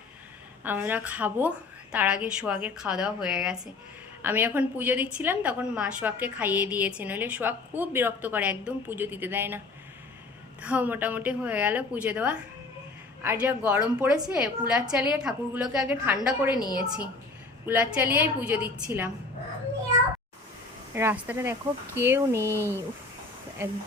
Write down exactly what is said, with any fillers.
আমরা খাবো, তার আগে সোহাগের খাওয়া দাওয়া হয়ে গেছে। আমি এখন পুজো দিচ্ছিলাম তখন মা সোহাগকে খাইয়ে দিয়েছে, নইলে সোহাগ খুব বিরক্ত করে, একদম পুজো দিতে দেয় না। তো মোটামুটি হয়ে গেল পুজো দেওয়া। আর যা গরম পড়েছে, কুলার চালিয়ে ঠাকুরগুলোকে আগে ঠান্ডা করে নিয়েছি, কুলার চালিয়েই পুজো দিচ্ছিলাম। রাস্তাটা দেখো কেউ নেই,